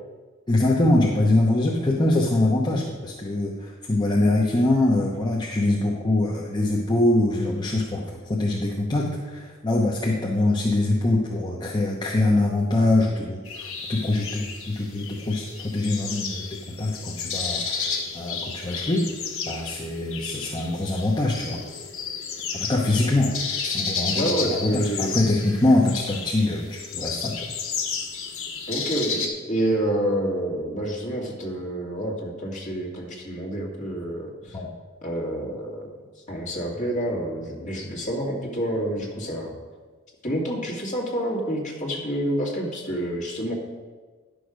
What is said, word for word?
Exactement, tu vas pas désavantager, peut-être même ça sera un avantage, parce que football américain, euh, voilà, tu utilises beaucoup euh, les épaules ou ce genre de choses pour, pour protéger des contacts. Là, au basket, tu as besoin aussi des épaules pour euh, créer, créer un avantage, te, te projeter, te, te- te pro- protéger vraiment des contacts quand tu vas, euh, quand tu vas jouer. Bah, c'est, ce sera un gros avantage, tu vois. En tout cas, physiquement, c'est un gros Ouais, ouais, ouais, avantage. Après, j'ai. techniquement, petit à petit, euh, tu pourras ça, tu Ok, ok. Et euh, bah justement, en fait, euh, voilà, comme, comme je t'ai comme je t'ai demandé un peu, euh, vois. euh, quand on s'est appelé là, euh, je, mais je voulais savoir un peu toi, euh, du coup, ça ça fait longtemps que tu fais ça, toi, que tu pratiques le, le basket, parce que justement,